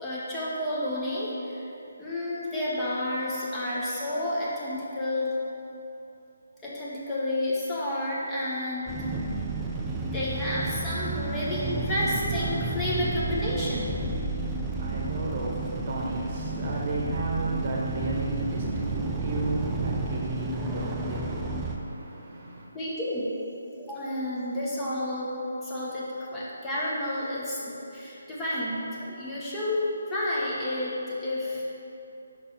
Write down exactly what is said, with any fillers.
Uh, chocolate. Mm, their bars are so authentical, authentically sourced, and they have some really interesting flavor combination. I know those donuts. Uh, they have that really distinctive and They do. And the salt, salted qua- caramel is divine. You should try it if